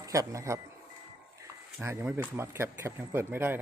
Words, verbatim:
แคปนะครับนะฮะยังไม่เป็นสมาร์ทแคปแคปยังเปิดไม่ได้